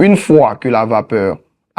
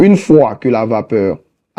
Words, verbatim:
Une fois que la vapeur